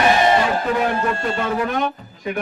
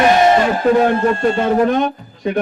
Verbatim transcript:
বাস্তবায়ন করতে পারবো না। সেটা